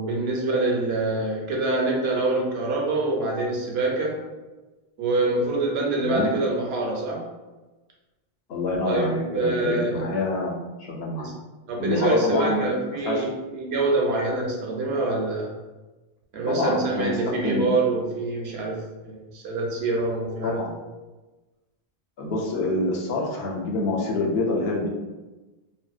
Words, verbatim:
بالنسبة لل كده هنبدأ الأول الكهرباء وبعدين السباكة، والمفروض البند اللي بعد تمام. كده المحارة، صح؟ الله ينور طيب عليك كده، انت جيت آه، معايا شغال معاك. طب بالنسبة المحاره طبعا للسباكة ما في فيهاش. في جودة معينة نستخدمها ولا؟ يعني مثلا طبعا سامع احنا إن في بنستخدم. بيبار وفي مش عارف سادات سيرم وفي حاجات. طبعا بص، ال- الصرف هنجيب المواسير البيضاء اللي هي